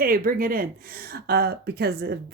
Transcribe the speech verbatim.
hey, bring it in, uh, because